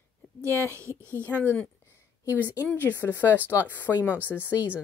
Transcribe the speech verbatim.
yeah, he, he hadn't, he was injured for the first, like, three months of the season.